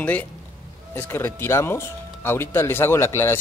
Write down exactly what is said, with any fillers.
Es que retiramos. Ahorita les hago la aclaración.